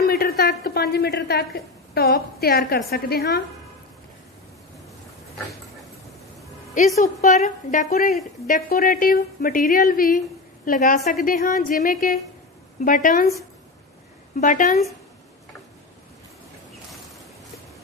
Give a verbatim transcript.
Metre तक पांच metre तक टॉप तैयार कर सकते हाँ। इस उपर डेकोरे डेकोरेटिव मटीरियल भी लगा सकते हाँ, जिमें कि बटन्स बटन्स